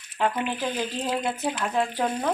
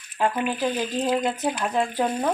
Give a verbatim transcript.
এখন এটা রেডি হয়ে গেছে ভাজার জন্য।